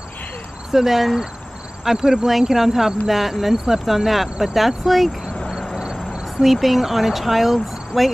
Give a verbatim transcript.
So then I put a blanket on top of that and then slept on that. But that's like sleeping on a child's, like